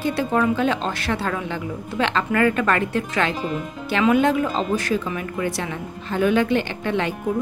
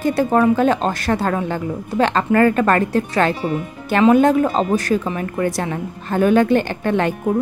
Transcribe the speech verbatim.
খেতে গরমকালে অসাধারণ লাগলো। তবে আপনারা এটা বাড়িতে ট্রাই করুন। কেমন লাগলো অবশ্যই কমেন্ট করে জানান। ভালো লাগলে একটা লাইক করুন।